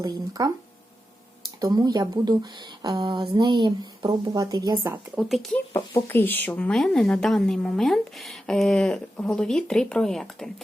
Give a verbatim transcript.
ялинка, тому я буду з неї пробувати в'язати. Отакі поки що в мене на даний момент в голові три проєкти.